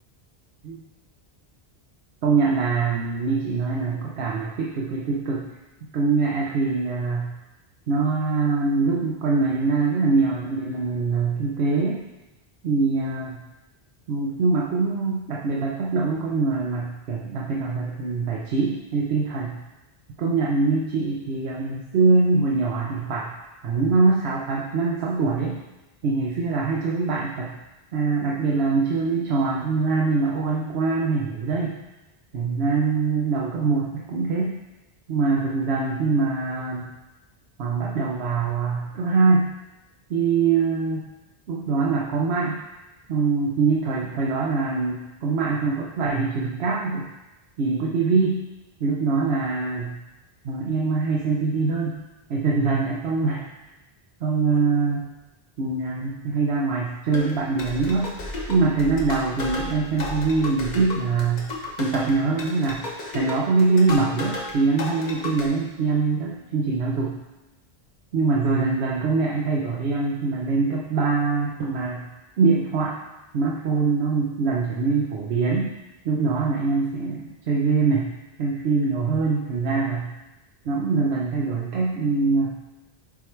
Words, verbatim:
Công nhận là như chị nói là có cả mặt tích cực hay tiêu cực. Công nghệ thì à, nó giúp con người chúng ta rất là nhiều, đặc biệt là ngành à, kinh tế. Thì à, nhưng mà cũng đặc biệt là tác động đến con người mà kiểu đặc biệt là về giải trí hay tinh thần. Công nhận như chị thì à, ngày xưa hồi nhỏ thì khoảng khoảng năm sáu à, năm sáu tuổi ấy, thì ngày xưa là hay chơi với bạn cả. À, đặc biệt là chơi với trò dân gian như là ô ăn quan này, nhảy dây. Thời gian đầu cấp một cũng thế, nhưng mà dần dần khi mà mà bắt đầu vào à, cấp hai thì à, lúc đó là có mạng. Ừ, hình như thời thời đó là có mạng không có vậy thì truyền cáp thì có tivi, thì lúc đó là à, em hay xem tivi hơn. Thì dần dần lại không không à, hay ra ngoài chơi với bạn bè nữa. Nhưng mà thời gian đầu thì em xem tivi thì thích là thì tập nhớ hơn là tại đó có cái cái mở thì em hay đi trên đấy xem các chương trình giáo dục. Nhưng mà rồi dần dần công nghệ thay đổi em khi mà lên cấp ba, khi mà điện thoại smartphone nó dần trở nên phổ biến, lúc đó là em sẽ chơi game này, xem phim nhiều hơn. Thành ra là nó cũng dần dần thay đổi cách